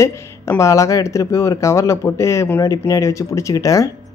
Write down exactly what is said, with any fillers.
நம்ம அழகாக எடுத்துகிட்டு போய் ஒரு கவரில் போட்டு முன்னாடி பின்னாடி வச்சு பிடிச்சிக்கிட்டேன்.